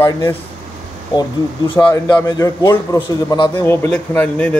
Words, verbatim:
hardness और दू, दूसरा इंडिया में जो है कोल्ड प्रोसेस जो बनाते हैं वो ब्लैक फिनाइल नहीं